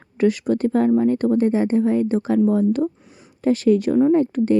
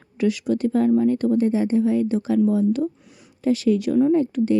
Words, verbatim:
বৃহস্পতিবার মানে তোমাদের দাদাভাইয়ের দোকান বন্ধ, তা সেই জন্য না একটু দেরি